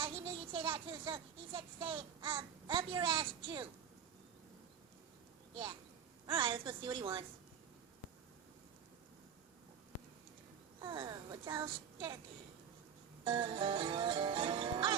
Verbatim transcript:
Uh, he knew you'd say that too, so he said to say, um, up your ass, Jew. Yeah. All right, let's go see what he wants. Oh, it's all sticky. Uh, all right.